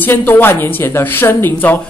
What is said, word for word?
千多万年前的生灵中